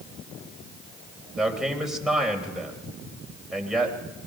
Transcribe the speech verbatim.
Thou camest nigh unto them, and yet